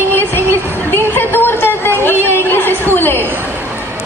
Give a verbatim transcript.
English English दिन से दूर कर देंगी, ये इंग्लिश स्कूल है।